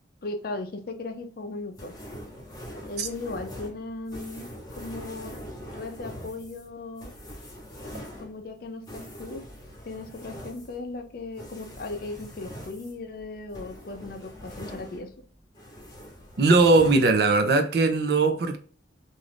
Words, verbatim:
Porque claro, dijiste que eras hipoúnico. Ellos igual tienen como red de apoyo, como ya que no estás tú, tienes otra gente en la que, como alguien que los cuide o tú es una preocupación para ti eso. No, mira, la verdad que no,